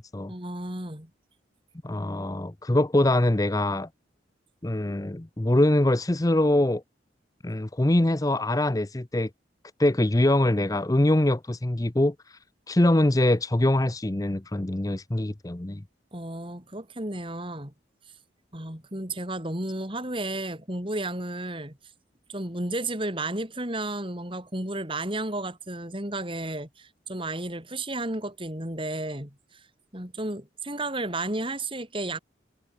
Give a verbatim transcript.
그래서 음, 어, 그것보다는 내가 음, 모르는 걸 스스로 음, 고민해서 알아냈을 때 그때 그 유형을 내가 응용력도 생기고 킬러 문제에 적용할 수 있는 그런 능력이 생기기 때문에 어, 그렇겠네요. 아, 그럼 제가 너무 하루에 공부량을 좀 문제집을 많이 풀면 뭔가 공부를 많이 한 것 같은 생각에 좀 아이를 푸시한 것도 있는데, 그냥 좀 생각을 많이 할 수 있게